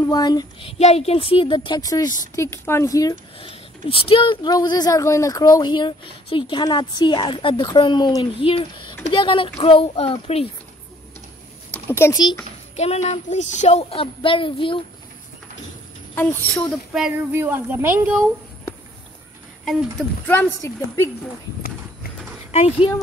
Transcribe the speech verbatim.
one. Yeah, you can see the texture is sticking on here. Still, roses are going to grow here, so you cannot see at, at the current moment here, but they're going to grow uh, pretty. You can see. Cameraman, please show a better view and show the better view of the mango and the drumstick, the big boy. And here